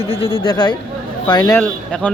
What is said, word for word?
যদি দেখাই ফাইনাল এখন